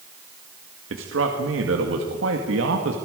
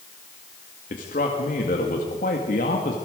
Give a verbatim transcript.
It struck me that it was quite the opposite.